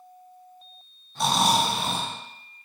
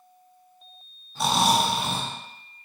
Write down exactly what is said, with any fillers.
(no speech)